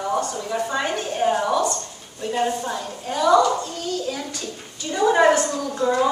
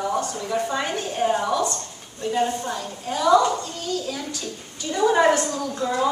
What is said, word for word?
So we got to find the L's. We got to find L, E, and T. Do you know when I was a little girl,